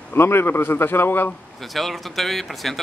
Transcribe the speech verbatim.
Nombre y representación, abogado. Licenciado Alberto Entevi, presidente